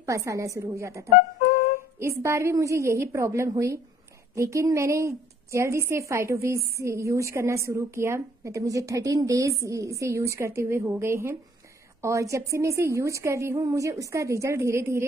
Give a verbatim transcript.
पस आना शुरू हो जाता था। इस बार भी मुझे यही प्रॉब्लम हुई, लेकिन मैंने जल्दी से फाइटोविज यूज करना शुरू किया। मतलब मुझे थर्टीन डेज से यूज करते हुए हो गए हैं, और जब से मैं इसे यूज कर रही हूँ मुझे उसका रिजल्ट धीरे धीरे